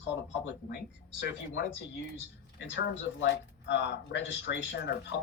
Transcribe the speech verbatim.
called a public link. So if you wanted to use, in terms of like uh, registration or public